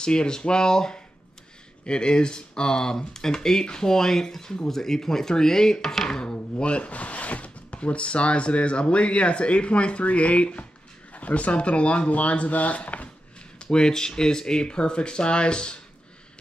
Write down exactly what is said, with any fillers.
See it as well. It is um, an eight point, I think it was an eight point three eight. I can't remember what what size it is. I believe, yeah, it's an eight point three eight or something along the lines of that, which is a perfect size